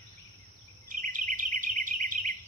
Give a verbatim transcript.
(no speech)